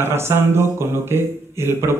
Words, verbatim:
arrasando con lo que el propio